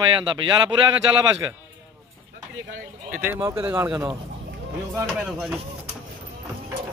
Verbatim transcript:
मैं आंदा पे यार पूरे आगे चला बस के इतने मौके ते गान करना